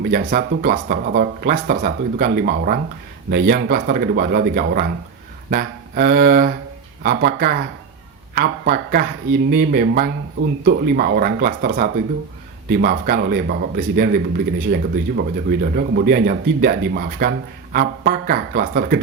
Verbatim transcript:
Yang satu klaster atau klaster satu itu kan lima orang. Nah, yang klaster kedua adalah tiga orang. Nah, eh, apakah apakah ini memang untuk lima orang klaster satu itu dimaafkan oleh Bapak Presiden Republik Indonesia yang ketujuh, Bapak Joko Widodo? Kemudian yang tidak dimaafkan, apakah klaster kedua